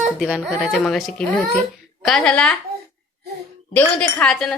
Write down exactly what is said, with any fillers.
दिवाण करायचे मगाशी केली होती. का झाला देऊन ते खायचं ना